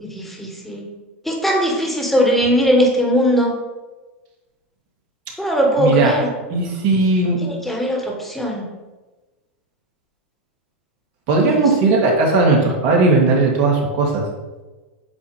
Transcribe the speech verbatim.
Qué difícil. Es tan difícil sobrevivir en este mundo. Yo no lo puedo Mira, creer. y si Tiene que haber otra opción. podríamos ir a la casa de nuestros padres y venderle todas sus cosas.